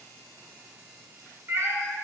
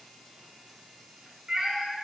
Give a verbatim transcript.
(no speech)